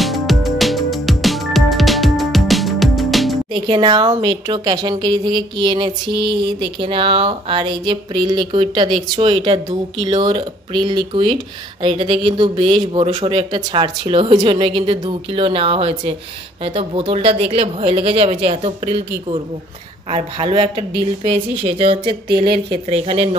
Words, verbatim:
দেখে নাও metro cash and carry থেকে কি এনেছি দেখে নাও। আর এই যে প্রিল লিকুইডটা দেখছো, এটা দু কিলোর প্রিল লিকুইড, আর এটাতে কিন্তু বেশ বড় সড়ো একটা ছাড় ছিল, ওই জন্য কিন্তু দু কিলো নেওয়া হয়েছে। তো বোতলটা দেখলে ভয় লেগে যাবে যে এত প্রিল কি করব। আর ভালো একটা ডিল পেয়েছি, সেটা হচ্ছে তেলের ক্ষেত্রে। এখানে